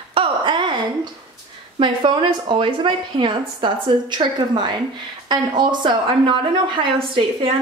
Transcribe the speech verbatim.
Oh, and my phone is always in my pants. That's a trick of mine. And also, I'm not an Ohio State fan.